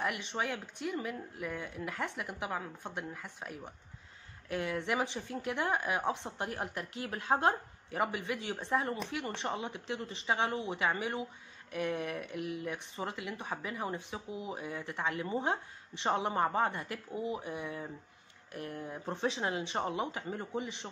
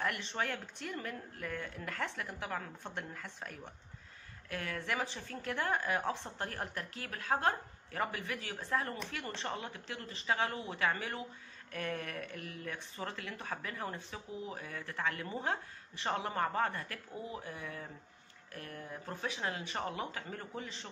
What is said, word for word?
اقل شويه بكتير من النحاس، لكن طبعا بفضل النحاس في اي وقت. زي ما انتم شايفين كده ابسط طريقه لتركيب الحجر. يا رب الفيديو يبقى سهل ومفيد، وان شاء الله تبتدوا تشتغلوا وتعملوا الاكسسوارات اللي انتوا حابينها ونفسكم تتعلموها. ان شاء الله مع بعض هتبقوا بروفيشنال ان شاء الله، وتعملوا كل الشغل